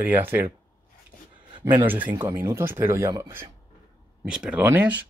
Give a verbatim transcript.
Debería hacer menos de cinco minutos, pero ya... Mis perdones.